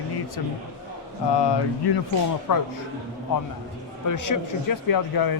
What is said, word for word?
We need some uh, uniform approach on that. But a ship should just be able to go in